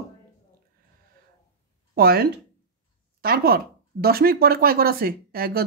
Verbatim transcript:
point তারপর দশমিক পরে কয় ঘর আছে এক ঘর